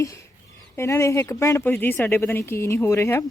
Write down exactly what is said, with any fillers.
ਇਹਨਾਂ ਦੇ ਇੱਕ ਭੈਣ ਪੁੱਛਦੀ ਸਾਡੇ ਪਤਾ ਨਹੀਂ ਕੀ ਨਹੀਂ ਹੋ ਰਿਹਾ,